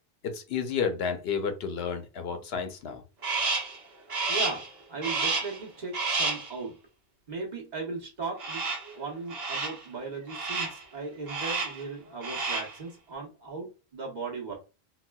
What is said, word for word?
It's easier than ever to learn about science now. Yeah, I will definitely check some out. Maybe I will start with one about biology since I enjoy hearing about vaccines on how the body works.